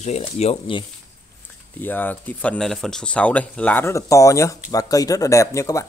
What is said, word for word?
rễ lại yếu nhỉ. Thì uh, cái phần này là phần số sáu đây, lá rất là to nhá và cây rất là đẹp nha các bạn.